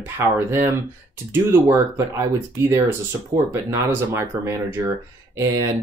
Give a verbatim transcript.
empower them to do the work, but I would be there as a support, but not as a micromanager. And